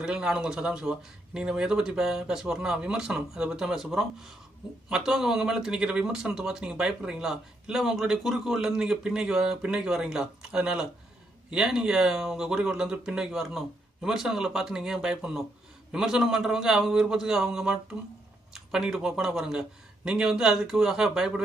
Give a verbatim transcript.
நான் உங்கள் சதாம் சிவா. இன்றைக்கி நம்ம எதை பற்றி பே பேச போகிறோம்னா விமர்சனம். அதை பற்றி தான் பேச போகிறோம். மற்றவங்க உங்கள் மேலே திணிக்கிற விமர்சனத்தை பார்த்து நீங்கள் பயப்படுறீங்களா? இல்லை உங்களுடைய குறிக்கோள்லேருந்து நீங்கள் பின்னைக்கு வ பின்னோக்கி வரீங்களா? அதனால் ஏன் நீங்கள் உங்கள் குறிக்கோள்லேருந்து பின்னோக்கி வரணும்? விமர்சனங்களை பார்த்து நீங்கள் ஏன் பயப்படணும்? விமர்சனம் பண்ணுறவங்க அவங்க விருப்பத்துக்கு அவங்க மட்டும் பண்ணிட்டு போனால் பாருங்கள். நீங்கள் வந்து அதுக்காக பயப்பட